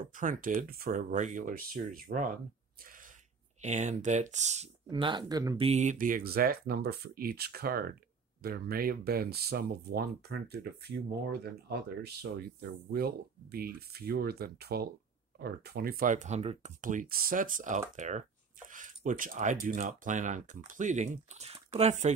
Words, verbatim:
printed for a regular series run, and that's not going to be the exact number for each card. There may have been some of one printed a few more than others, so there will be fewer than twelve or twenty-five hundred complete sets out there, which I do not plan on completing, but I figured